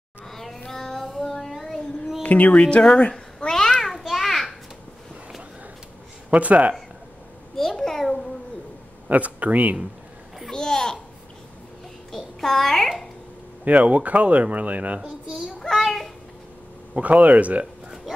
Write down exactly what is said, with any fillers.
Can you read to her? Wow, yeah. What's that? That's green. Yeah. Car? Yeah, what color, Marlena? What color is it?